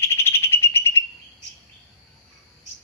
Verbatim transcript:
(no speech)